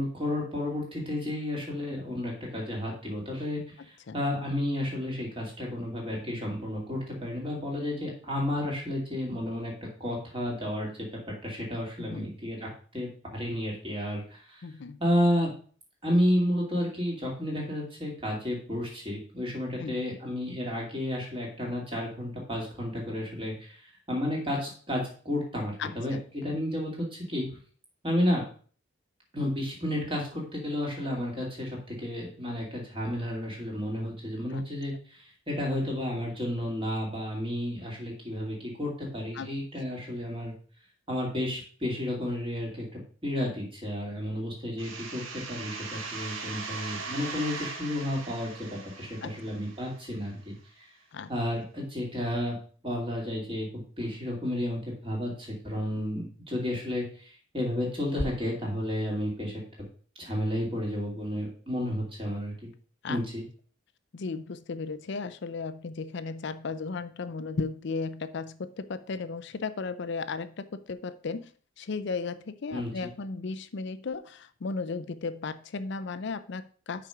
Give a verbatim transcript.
করার পরবর্তীতে যেই আসলে অন্য একটা কাজে হাত দিব। তবে আচ্ছা। আ আমি আসলে সেই কাজটা কোনভাবে আরকি সম্পূর্ণ করতে পারিনি বা বলা যায় যে আমার আসলে যে মনে, মনে একটা কথা দেওয়ার যে ব্যাপারটা সেটাও আসলে আমি হুম, দিয়ে রাখতে পারিনি আরকি। আর হু, হু, আ আমি মূলত আরকি যখনই দেখা যাচ্ছে কাজে বসছি, ওই সময়টাতে হুম, আমি এর আগে আসলে একটানা চার ঘন্টা পাঁচ ঘন্টা করে আসলে আ মানে কাজ কাজ করতাম আরকি। তবে আচ্ছা। ইদানিং যাবৎ হচ্ছে কি, আমি না উম বিশ মিনিট কাজ করতে গেলেও আসলে আমার কাছে সবথেকে মানে একটা ঝামেলার আসলে মনে হচ্ছে যে, মনে হচ্ছে যে আচ্ছা, এটা হয়তোবা আমার জন্য না বা আমি আসলে কিভাবে কি করতে পারি? এইটা আচ্ছা। আসলে আমার, আমার বেশ বেশি রকমেরই আরকি একটা পীড়া দিচ্ছে। আর এমন অবস্থায় যে কি করতে পারি সেটা আসলে কোনভাবে মানে কোন যে সুরাহা পাওয়ার যে ব্যাপারটা সেটা আসলে আচ্ছা, আমি পাচ্ছি না আরকি। আর আচ্ছা। যেটা বলা যায় যে খুব বেশি রকমেরই আমাকে ভাবাচ্ছে। কারণ যদি আসলে এভাবে চলতে থাকে তাহলে আমি বেশ একটা ঝামেলায় পড়ে যাবো বলে মনে হচ্ছে আমার আরকি। আ জি। জি, বুঝতে পেরেছি। আসলে আপনি যেখানে চার পাঁচ ঘন্টা মনোযোগ দিয়ে একটা কাজ করতে পারতেন এবং সেটা করার পরে আরেকটা করতে পারতেন, সেই জায়গা থেকে উম আপনি জি। এখন বিশ মিনিটও মনোযোগ দিতে পারছেন না। মানে আপনার কাজ